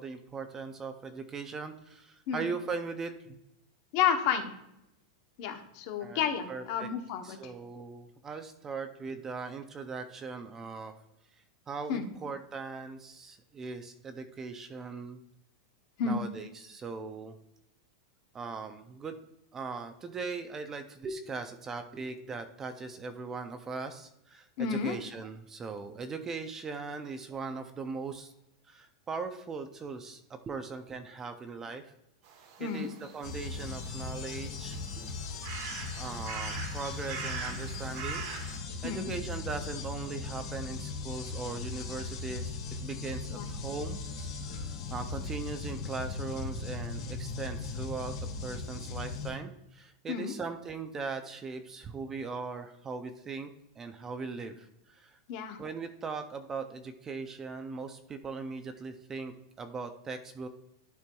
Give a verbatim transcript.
the importance of education. Are you Hmm. fine with it? Yeah, fine. Yeah, so Alright, carry on, uh, move perfect. forward. So I'll start with the introduction of how Hmm. important is education Hmm. nowadays. So um, good. Uh, today I'd like to discuss a topic that touches every one of us: Hmm. education. So education is one of the most powerful tools a person can have in life. It is the Hmm. foundation of knowledge, um, progress, and understanding. Hmm. Education doesn't only happen in schools or universities, it begins at homes, uh, continues in classrooms, and extends throughout a person's lifetime. It is Hmm. something that shapes who we are, how we think, and how we live. Yeah. When we talk about education, most people immediately think about textbooks